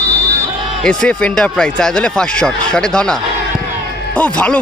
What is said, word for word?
S F enterprise চার দলে first shot, শটে ধনা, ও ভালো